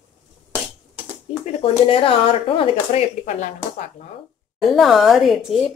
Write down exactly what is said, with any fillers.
இப்போ இது கொஞ்ச நேரம் ஆறட்டும், அதுக்கப்புறம் எப்படி பண்ணலாம்னு பார்க்கலாம். நல்லா ஆறிடுச்சு.